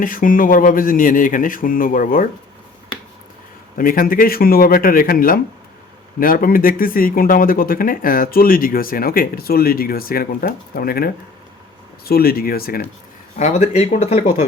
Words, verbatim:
শূন্য বরাবর যে নিয়ে নিই, এখানে শূন্য বরাবর আমি এখান থেকেই শূন্য বরাবর একটা রেখা নিলাম। নেওয়ার পর আমি দেখতেছি এই কোণটা আমাদের কত, এখানে চল্লিশ ডিগ্রি হচ্ছে এখানে। ওকে, এটা চল্লিশ ডিগ্রি হচ্ছে এখানে কোণটা, কারণ এখানে চল্লিশ ডিগ্রি হচ্ছে এখানে। আর আমাদের এই কোণটা তাহলে কত হবে?